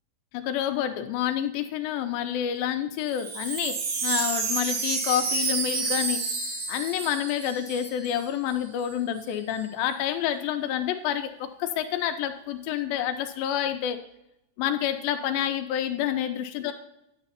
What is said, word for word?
ఒక robot. Morning tiffin, మళ్ళీ lunch అన్నీ ఆహ్, మళ్ళీ టీ, కాఫీలు, మిల్క్ అని అన్నీ మనమే గదా చేసేది. ఎవరు మనకు తోడుండరు చేయటానికి. ఆ టైంలో ఎట్లుంటదంటే పరిగె ఒక్క సెకన్ అట్లా కూర్చుంటే, అట్లా స్లో అయితే మనకెట్లా పని ఆగిపోయిద్దనే దృష్టితో